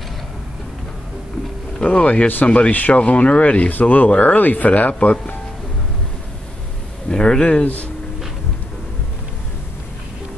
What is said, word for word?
Oh, I hear somebody shoveling already. It's a little early for that, but there it is.